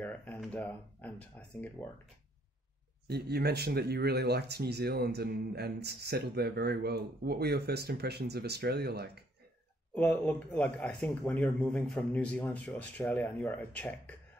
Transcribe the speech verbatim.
and uh, and I think it worked. You, you mentioned that you really liked New Zealand and, and settled there very well. What were your first impressions of Australia like? Well, look, like I think when you're moving from New Zealand to Australia and you're a Czech,